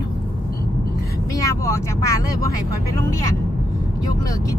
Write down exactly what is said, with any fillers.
เมียบอกจากบ้านเลยบ่ให้ข่อยไปโรงเรียนยกเลิกกิ